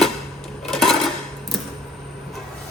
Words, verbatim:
(no speech)